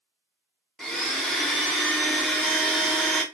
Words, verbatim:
(no speech)